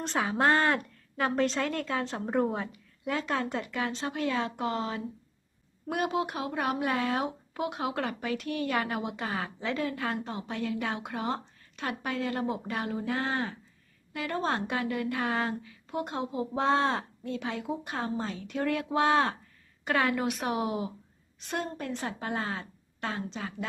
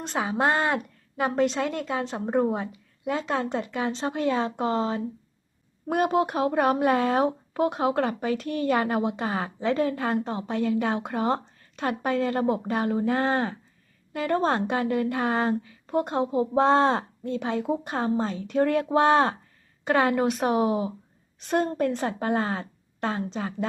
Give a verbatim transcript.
สามารถนำไปใช้ในการสำรวจและการจัดการทรัพยากรเมื่อพวกเขาพร้อมแล้วพวกเขากลับไปที่ยานอวกาศและเดินทางต่อไปยังดาวเคราะห์ถัดไปในระบบดาวลูน่าในระหว่างการเดินทางพวกเขาพบว่ามีภัยคุกคามใหม่ที่เรียกว่ากราโนโซซึ่งเป็นสัตว์ประหลาดต่างจาก